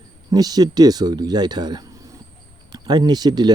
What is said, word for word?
နှစ်ရှစ်တစ်ဆိုပြီးသူရိုက်ထားတယ်အဲ့နှစ်ရှစ်တစ်လဲ